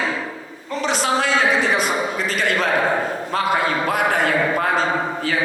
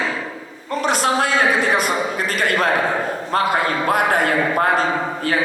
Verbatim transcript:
membersamainya ketika ketika ibadah. Maka ibadah yang paling yang